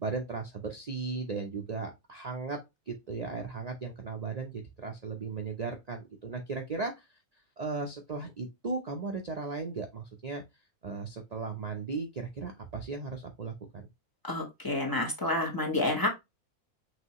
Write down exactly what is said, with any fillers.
badan terasa bersih dan juga hangat gitu ya, air hangat yang kena badan jadi terasa lebih menyegarkan gitu. Nah kira-kira, eee, setelah itu kamu ada cara lain nggak? Maksudnya, eee, setelah mandi kira-kira apa sih yang harus aku lakukan? Oke, nah setelah mandi air hangat